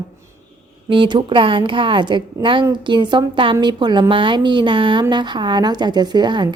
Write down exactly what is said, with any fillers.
มีทุกร้านค่ะจะนั่งกินส้มตำมีผลไม้มีน้ำนะคะนอกจากจะซื้ออาหาร